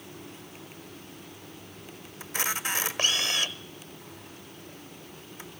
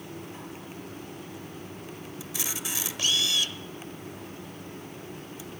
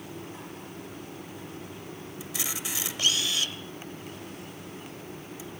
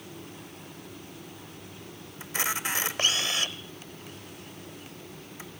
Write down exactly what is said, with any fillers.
(no speech)